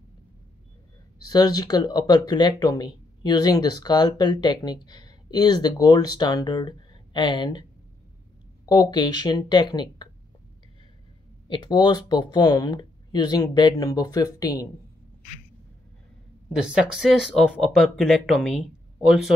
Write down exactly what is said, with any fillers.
Surgical operculectomy using the scalpel technique is the gold standard and Caucasian technique. It was performed using bed number fifteen. The success of operculectomy also